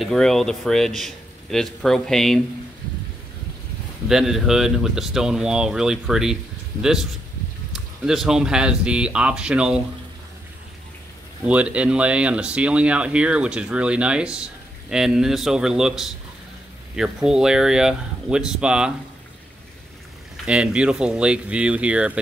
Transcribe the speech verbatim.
The grill, the fridge, it is propane, vented hood with the stone wall, really pretty. This this home has the optional wood inlay on the ceiling out here, which is really nice. And this overlooks your pool area with spa and beautiful lake view here up